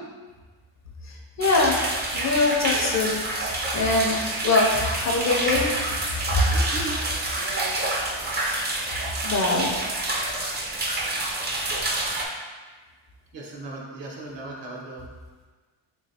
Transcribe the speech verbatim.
Yeah, we will talk soon. And well, have a good day. Bye. Ya se, andaba- ya se me andaba acabando.